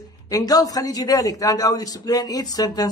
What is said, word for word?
engulf خليجي ذلك, and I will explain each sentence